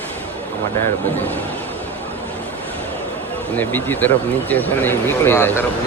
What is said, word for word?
આમાં ડાળ બધી છે અને બીજી તરફ નીચે છે ને નીકળી જાય તરફ